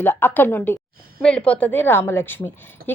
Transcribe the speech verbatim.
ఇలా అక్కడి నుండి వెళ్ళిపోతుంది రామలక్ష్మి.